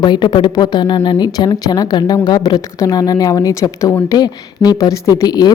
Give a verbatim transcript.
బయట పడిపోతానని క్షణ క్షణ గండంగా బ్రతుకుతున్నానని అవని చెప్తూ ఉంటే నీ పరిస్థితి ఏ